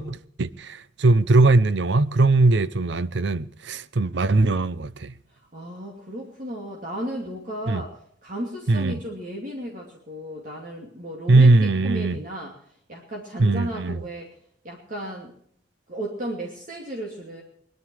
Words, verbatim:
좀 들어가 있는 영화 그런 게 좀 나한테는 좀 맞는 영화인 것 같아. 아, 그렇구나. 나는 음, 너가 감수성이 음, 좀 예민해가지고 나는 뭐 음, 로맨틱 음, 코미디나 약간 음, 잔잔하고 음, 왜 약간 어떤 메시지를 주는